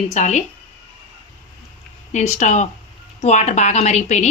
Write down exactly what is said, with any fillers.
వేయించాలి. నేను stove water బాగా మరిగిపోయినాయి.